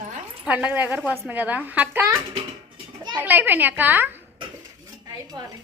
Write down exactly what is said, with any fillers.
పండగ దగ్గరకు వస్తుంది కదా అక్క. పండగలు అయిపోయినాయి అక్క. అయిపోవాలి.